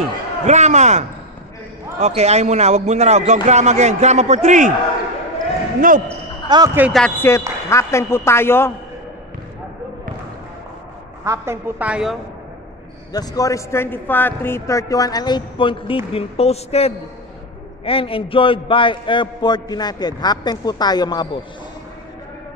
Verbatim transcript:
Grama. Okay, ayaw mo na. Wag mo na raw. Go, Grama again. Grama for three. Nope. Okay, that's it. Halftime po tayo. Halftime po tayo. The score is twenty-five three thirty-one. An eight point lead been posted and enjoyed by Airport United. Halftime po tayo mga boss.